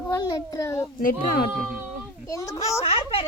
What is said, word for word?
net రావట్లేదు ఎందుకు